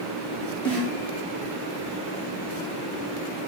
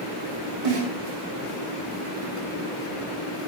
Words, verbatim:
(no speech)